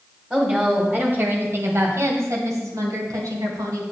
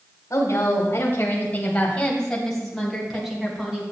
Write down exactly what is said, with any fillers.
"Oh, no, I don't care anything about him," said Missus Munger, touching her pony